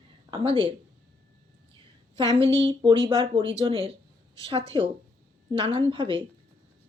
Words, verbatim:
আমাদের ফ্যামিলি, পরিবার পরিজনের সাথেও নানানভাবে